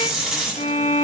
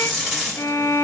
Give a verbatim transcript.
(no speech)